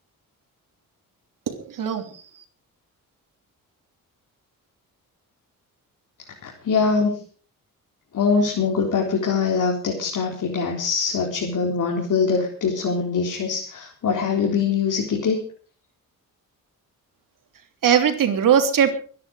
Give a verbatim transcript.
Hello. Yeah. Oh, smoked paprika. I love that stuff. It adds such a good, wonderful depth to so many dishes. What have you been using it in? Everything roasted